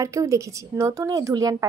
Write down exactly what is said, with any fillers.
আর কেউ দেখেছি নতুন এই ধুলিয়ান